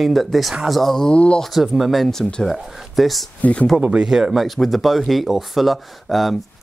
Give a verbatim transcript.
that this has a lot of momentum to it. This, you can probably hear it makes with the Bohea or Fuller um,